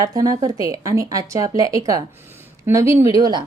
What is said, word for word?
प्रार्थना करते आणि आजच्या आपल्या एका नवीन व्हिडिओला